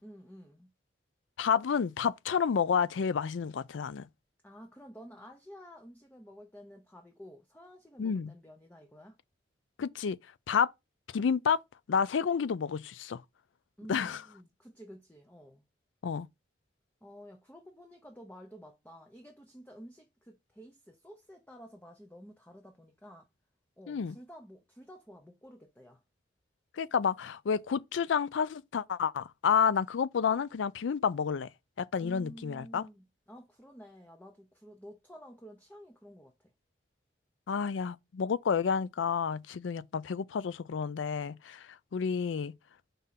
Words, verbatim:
응, 응. 밥은 밥처럼 먹어야 제일 맛있는 것 같아, 나는. 아, 그럼 너는 아시아 음식을 먹을 때는 밥이고 서양식을 먹을 음. 땐 면이다 이거야? 그치. 밥, 비빔밥, 나 세 공기도 먹을 수 있어. 음, 그치, 그치. 어. 어. 어, 야, 그러고 보니까 너 말도 맞다. 이게 또 진짜 음식 그 베이스, 소스에 따라서 맛이 너무 다르다 보니까, 어, 음. 둘 다, 뭐, 둘 다 좋아. 못 고르겠다, 야. 그러니까 막, 왜 고추장 파스타. 아, 난 그것보다는 그냥 비빔밥 먹을래. 약간 이런 느낌이랄까? 음, 아, 그러네. 야, 나도, 그러, 너처럼 그런 취향이 그런 것 같아. 아, 야, 먹을 거 얘기하니까 지금 약간 배고파져서 그러는데, 우리